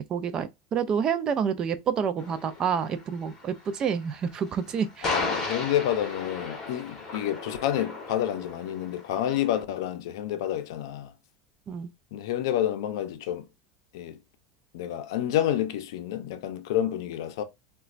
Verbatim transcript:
거기가 그래도 해운대가 그래도 예쁘더라고 바다가. 예쁜 거 예쁘지? 예쁜 거지? 해운대 바다는 이, 이게 부산에 바다가 이제 많이 있는데 광안리 바다랑 이제 해운대 바다가 있잖아. 응. 근데 해운대 바다는 뭔가 이제 좀 예, 내가 안정을 느낄 수 있는 약간 그런 분위기라서